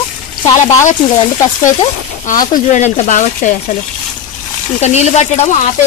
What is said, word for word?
చాలా బాగా వచ్చింది కదండి పసుపు అయితే. ఆకులు చూడండి ఎంత బాగా వచ్చాయి అసలు. ఇంకా నీళ్ళు పట్టడం ఆపే